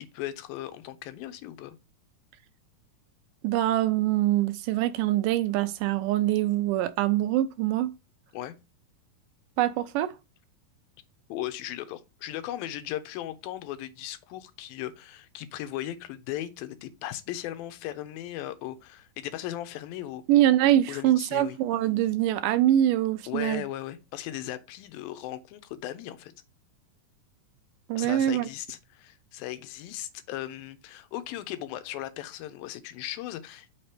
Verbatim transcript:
Il peut être euh, en tant qu'ami aussi ou pas? Bah, hum, c'est vrai qu'un date, bah, c'est un rendez-vous euh, amoureux pour moi. Ouais. Pas pour toi? Ouais, si, je suis d'accord. Je suis d'accord, mais j'ai déjà pu entendre des discours qui, euh, qui prévoyaient que le date n'était pas spécialement fermé euh, au... n'était pas spécialement fermé aux, Il y en a, ils aux font amitiés, ça oui. pour euh, devenir amis euh, au Ouais, final. ouais, ouais. Parce qu'il y a des applis de rencontres d'amis, en fait. Ouais, Ça, ouais, ça ouais. existe. Ça existe. Euh, Ok, ok, bon, bah, sur la personne, ouais, c'est une chose.